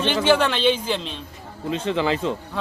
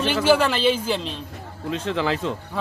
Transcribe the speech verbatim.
Police জানাই আইছি আমি। পুলিশে জানাইছো?